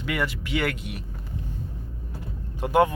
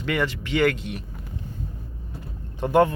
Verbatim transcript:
zmieniać biegi. To dowód